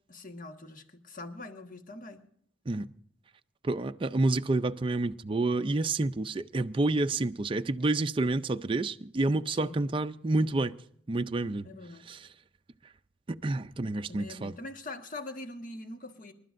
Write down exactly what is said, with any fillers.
Sim, há alturas que, que sabe bem ouvir também. Hum. Pro- A, a musicalidade também é muito boa e é simples. É, é boa e é simples. É tipo dois instrumentos ou três e é uma pessoa a cantar muito bem. Muito bem mesmo. É verdade. Também gosto Também muito é de bonito. fado. Também gostava, gostava de ir um dia, nunca fui.